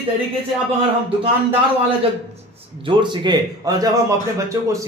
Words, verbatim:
तरीके से अब अगर हम दुकानदार वाला जब जोड़ सीखे और जब हम अपने बच्चों को